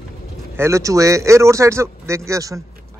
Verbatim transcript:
Hello चूहे, ए road side से देख के अश्विन।